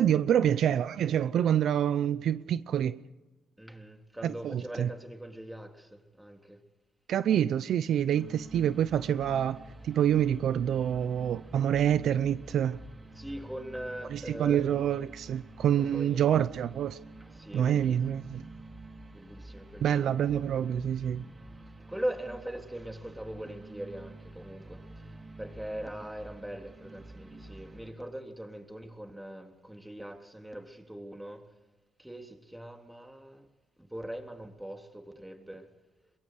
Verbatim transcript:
Oddio, però piaceva, piaceva pure quando eravamo più piccoli. Mhm, È quando faceva le forte. canzoni con J-Ax anche. Capito, sì, sì, le hit estive, poi faceva, tipo io mi ricordo Amore Eternit, Sì, con... Volisti con il eh, Rolex, con poi... Giorgia, forse. Sì, Noemi, bellissimo. Noemi. Bellissimo quel Bella, video. bella proprio, sì, sì. Quello era un Fedez che mi ascoltavo volentieri anche comunque, perché era, erano belle quelle canzoni lì, sì. Mi ricordo i tormentoni con, eh, con J-Ax, ne era uscito uno che si chiama Vorrei ma non posso, potrebbe.